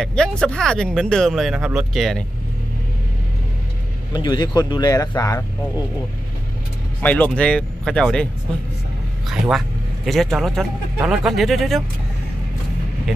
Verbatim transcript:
ยังสภาพยังเหมือนเดิมเลยนะครับรถแกนี่มันอยู่ที่คนดูแลรักษาโอ้โหไม่ล่มใช่ข้าเจ้าดิใครวะเดี๋ยวเดี๋ยวจอดรถจอดจอดรถก่อนเดี๋ยวเดี๋ยวเดี๋ยว